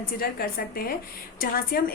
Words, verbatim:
consider कर सकते हैं, जहाँ से हम